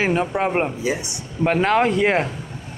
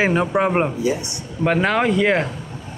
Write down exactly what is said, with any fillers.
No problem. Yes. But now here.